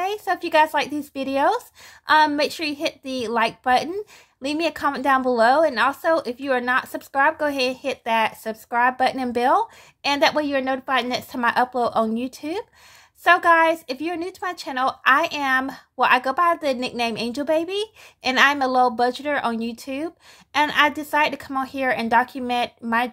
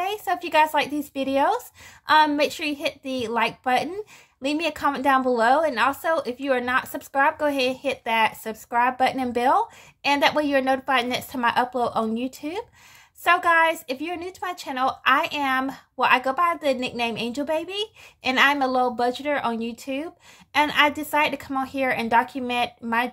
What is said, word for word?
Okay, so if you guys like these videos, um, make sure you hit the like button. Leave me a comment down below. And also, if you are not subscribed, go ahead and hit that subscribe button and bell. And that way you're notified next time I upload on YouTube. So guys, if you're new to my channel, I am, well, I go by the nickname Angel Baby, and I'm a low budgeter on YouTube. And I decided to come on here and document my